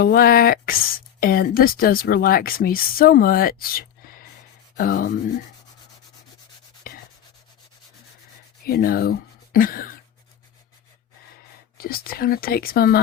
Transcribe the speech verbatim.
relax, and this does relax me so much. Um, you know, just kind of takes my mind